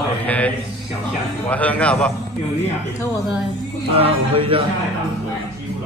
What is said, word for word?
OK， 我来喝看看好不好？喝我的。啊，我喝一下。